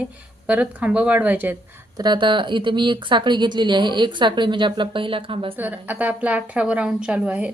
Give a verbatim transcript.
परत खांब वाढवायचे आहेत. तर आता इथे मी एक साखळी घेतलेली आहे. एक साखळी म्हणजे आपला पहिला खांब. तर आता आपला अठरावा राऊंड चालू आहे.